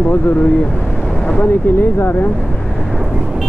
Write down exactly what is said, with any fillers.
बहुत ज़रूरी है। अपन अकेले ही जा रहे हैं।